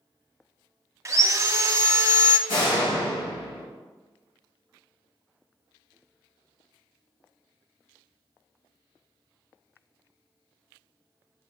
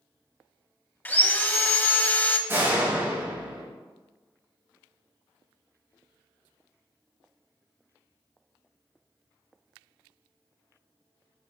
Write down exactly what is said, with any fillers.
(no speech)